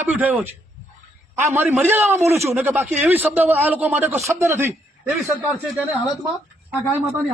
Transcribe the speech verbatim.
આપી ઉઠાવ્યો છે. આ મારી મર્યાદામાં બોલું છું ને કે બાકી એવી શબ્દ આ લોકો માટે કોઈ શબ્દ નથી. એવી સરકાર છે તેની હાલતમાં આ ગાય માતાની